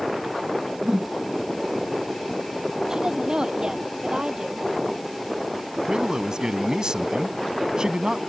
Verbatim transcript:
She doesn't know it yet, but I do. Piccolo is getting me something. She did not